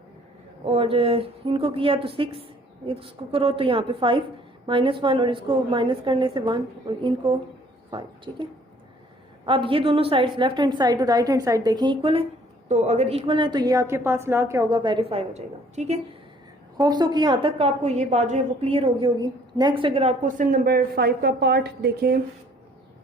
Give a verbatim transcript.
और इनको किया तो सिक्स, इसको करो तो यहाँ पे फाइव माइनस वन, और इसको माइनस करने से वन, और इनको फाइव। ठीक है, अब ये दोनों साइड्स लेफ्ट हैंड साइड और राइट हैंड साइड देखें इक्वल है, तो अगर इक्वल है तो ये आपके पास ला क्या होगा, वेरीफाई हो जाएगा। ठीक है, होप सो कि यहाँ तक आपको ये बात जो है वो क्लियर हो गई होगी। नेक्स्ट अगर आपको क्वेश्चन नंबर फाइव का पार्ट देखें,